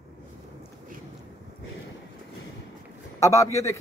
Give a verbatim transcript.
अब आप ये देखिए